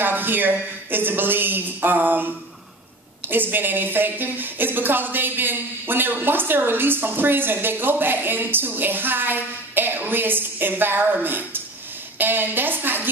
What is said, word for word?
out here is to believe um, it's been ineffective. It's because they've been, when they're, once they're released from prison, they go back into a high at-risk environment. And that's not